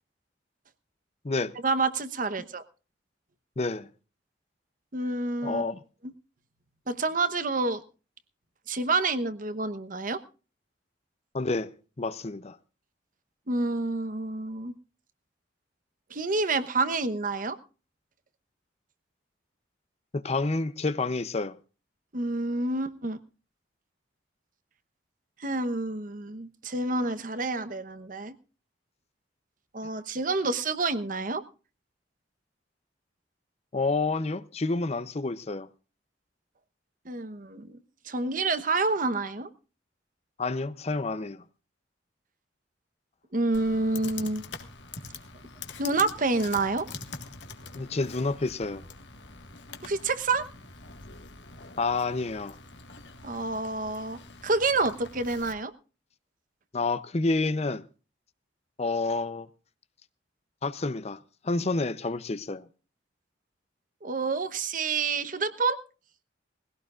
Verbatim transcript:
네, 내가 맞힐 차례죠. 네. 음, 어, 마찬가지로 집 안에 있는 물건인가요? 아, 네, 맞습니다. 음, 비님의 방에 있나요? 방, 제 방에 있어요. 음, 음, 질문을 잘해야 되는데. 어, 지금도 쓰고 있나요? 어, 아니요. 지금은 안 쓰고 있어요. 음, 전기를 사용하나요? 아니요. 사용 안 해요. 음, 눈앞에 있나요? 제 눈앞에 있어요. 혹시 책상? 아, 아니에요. 어, 크기는 어떻게 되나요? 아, 크기는, 어, 작습니다. 한 손에 잡을 수 있어요. 어, 혹시 휴대폰?